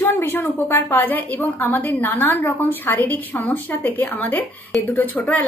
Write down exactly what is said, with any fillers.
ভীষণ ভীষণ উপকার পাওয়া যায় এবং আমাদের নানান রকম শারীরিক সমস্যা থেকে আমাদের দুটো ছোট